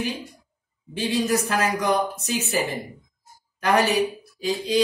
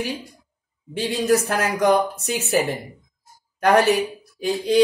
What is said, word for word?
B বিন্দু স্থানাঙ্ক six seven. তাহলে এই